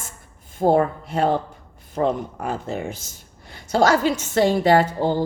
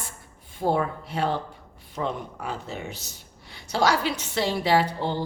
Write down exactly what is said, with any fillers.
for help from others. So I've been saying that all